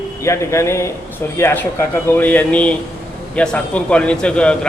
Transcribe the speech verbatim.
या ठिकाणी स्वर्गीय अशोक काका गवळे यांनी या सातपूर कॉलनीचं ग